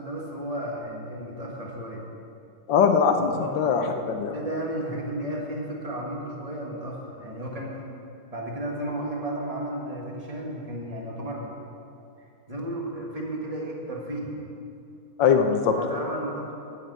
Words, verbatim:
ده بس هو يمكن متأخر شوية. اه، ده العسل الاسود ده حاجه تانيه. ده ده يعني من الحاجات اللي هي فيها فكرة عميقة شوية متأخر، يعني هو كان بعد كده زي ما بقول لك بعد ما عمل زكي شان كان يعني يعتبر زي ما بيقولوا فيلم كده ايه ترفيهي. ايوه بالظبط. بعد عمل